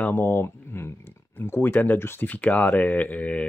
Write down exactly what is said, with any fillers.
diciamo, in cui tende a giustificare eh,